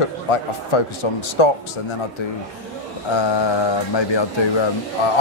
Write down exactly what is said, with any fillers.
Like I focus on stocks, and then I do uh, maybe I'll do. Um, I